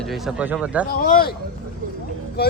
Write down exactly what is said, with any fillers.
જોઈ શકો છો બધા